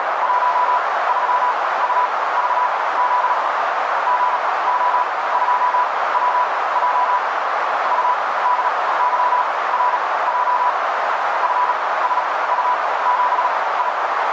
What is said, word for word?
(no speech)